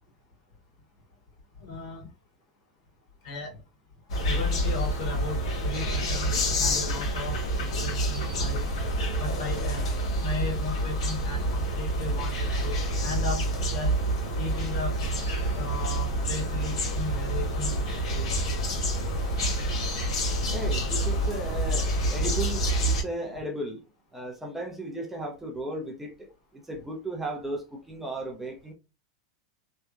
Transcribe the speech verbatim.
Uh, I, Events we offer about three patterns and a lot of inspiration. I, but by end, my motivation had completely wanted to end up just eating the uh, faithfully in everything else. Yeah, it's, it's uh, edible. It's uh, edible. Uh, sometimes you just have to roll with it. It's a good to have those cooking or baking.